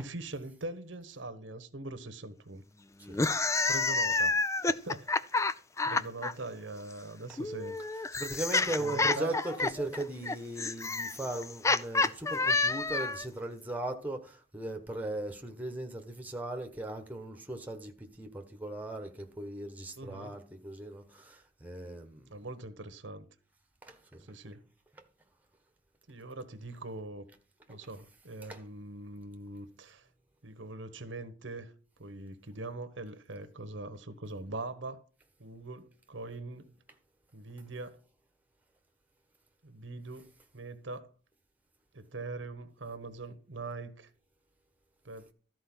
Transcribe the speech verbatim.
Artificial Intelligence Alliance numero sessantuno. Sì. Prendo nota. Prendo nota e adesso sei... Praticamente è un progetto che cerca di, di fare un, un supercomputer decentralizzato eh, per, sull'intelligenza artificiale, che ha anche un suo chat G P T particolare che puoi registrarti, mm-hmm. così, no? Eh, è molto interessante. Sì, sì, sì. Io ora ti dico, non so, ehm, ti dico velocemente, poi chiudiamo, è, è cosa, su cosa ho, Baba, Google, Coin, Nvidia, Bidu, Meta, Ethereum, Amazon, Nike, Pep,